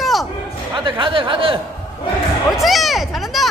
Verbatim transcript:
가드 가드 가드. 옳지. 잘한다.